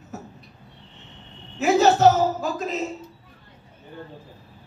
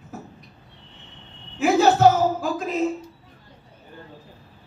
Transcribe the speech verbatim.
ఏం చేస్తాము? మొక్కుని